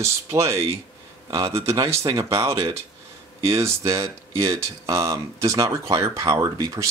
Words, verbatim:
display, uh, that the nice thing about it is that it um, does not require power to be perceived.